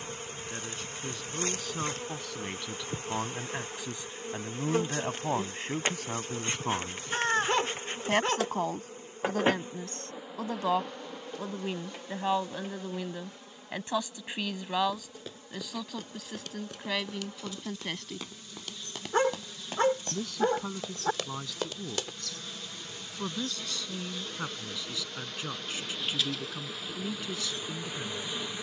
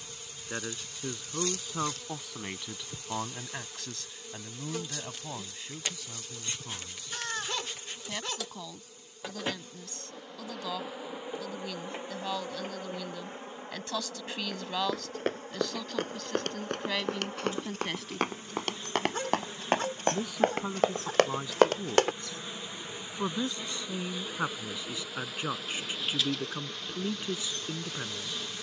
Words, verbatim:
that is, his own self oscillated on an axis, and the moon thereupon shook herself in the calm. Perhaps the cold, or the dampness, or the dark, or the wind that howled under the window and tossed the trees roused a sort of persistent craving for the fantastic. This superlative applies to all, for this same happiness is adjudged to be the completest independence